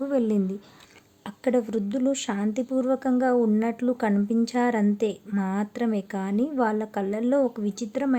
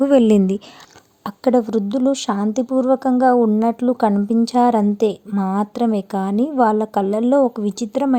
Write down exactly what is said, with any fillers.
వెళ్ళింది. అక్కడ వృద్ధులు శాంతిపూర్వకంగా ఉన్నట్లు కనిపించారంతే మాత్రమే. కానీ వాళ్ళ కళ్ళల్లో ఒక విచిత్రమైన